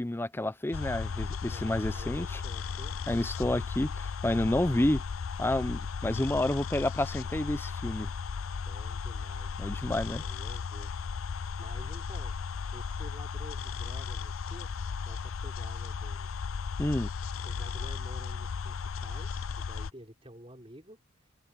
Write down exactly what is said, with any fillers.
filme lá que ela fez, né? Esse mais recente. Ainda estou aqui, ainda não vi. Ah, mas uma hora eu vou pegar pra sentar e ver esse filme. É demais, né? Mas então, esse ladrão de drogas aqui, essa pegada dele. Hum. O ladrão mora um dos principais, e daí ele tem um amigo.